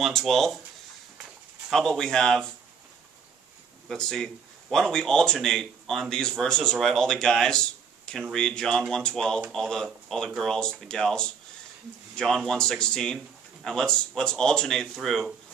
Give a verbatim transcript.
one twelve. How about we have, let's see, why don't we alternate on these verses, all right? All the guys can read John one twelve, all the all the girls, the gals, John one sixteen, and let's let's alternate through